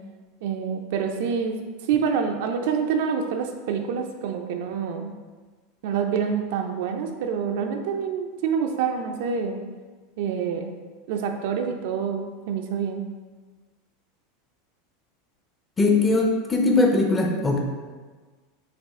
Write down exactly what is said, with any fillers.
Eh, pero sí, sí, bueno, a mucha gente no le gustan las películas, como que no, no las vieron tan buenas, pero realmente a mí sí me gustaron, no sé, eh, los actores y todo se me hizo bien. ¿Qué, qué, o- qué tipo de películas o